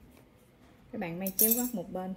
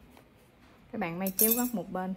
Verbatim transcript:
Các bạn may chéo góc một bên.